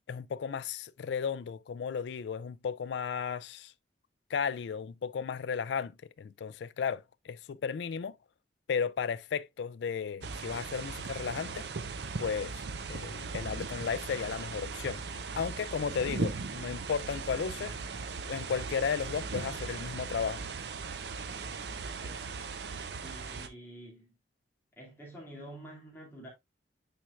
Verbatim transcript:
es un poco más redondo, como lo digo, es un poco más cálido, un poco más relajante. Entonces, claro, es súper mínimo, pero para efectos de si vas a hacer música relajante, pues eh, el Ableton Live sería la mejor opción. Aunque, como te digo, no importa en cuál uses, en cualquiera de los dos puedes hacer el mismo trabajo. Y este sonido más natural.